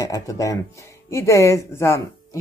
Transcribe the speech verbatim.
Eto, dajem ideje za